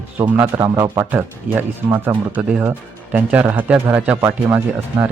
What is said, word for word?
सोमनाथ रामराव पाठक या इसमाचा मृतदेह त्यांच्या राहत्या घराच्या पाठीमागे असणारे